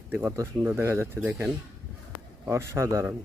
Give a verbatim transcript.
কত সুন্দর দেখা যাচ্ছে দেখেন, অসাধারণ।